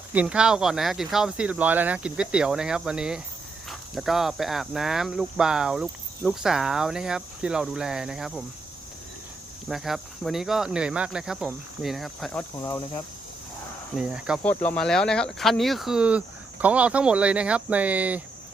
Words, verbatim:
กินข้าวก่อนนะฮะกินข้าวที่เรียบร้อยแล้วนะกินก๋วยเตี๋ยวนะครับวันนี้แล้วก็ไปอาบน้ำลูกบ่าวลูกลูกสาวนะครับที่เราดูแลนะครับผมนะครับวันนี้ก็เหนื่อยมากนะครับผมนี่นะครับไพออสของเรานะครับนี่ข้าวโพดเรามาแล้วนะครับคันนี้ก็คือของเราทั้งหมดเลยนะครับใน